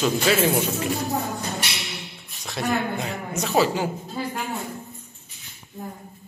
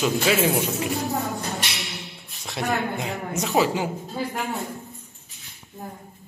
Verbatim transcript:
Что, неправильно не можешь открыть? Заходи. Давай, давай. Заходь, ну.